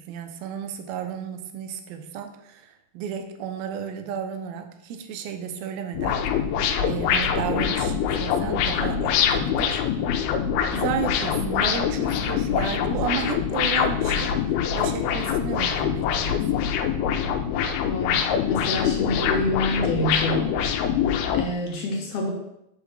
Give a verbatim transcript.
Yani sana nasıl davranılmasını istiyorsan direkt onlara öyle davranarak hiçbir şey de söylemeden e, davranışını güzel yapıyorsun. Umarım çok hoş geldi bu ama hep böyle yapmışsın. Çünkü sabah